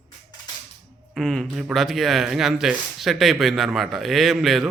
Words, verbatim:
ఇప్పుడు అతికి ఇంకా అంతే సెట్ అయిపోయింది అనమాట, ఏం లేదు.